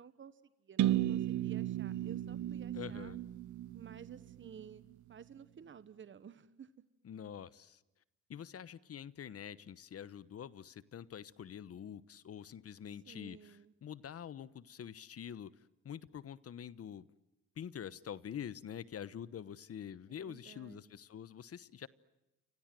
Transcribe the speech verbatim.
não conseguia, não conseguia achar. Eu só fui achar, Aham. mas assim, quase no final do verão. Nossa. E você acha que a internet em si ajudou a você tanto a escolher looks ou simplesmente Sim. mudar ao longo do seu estilo, muito por conta também do Pinterest talvez, né, que ajuda você ver os estilos das Verdade. pessoas. Você se já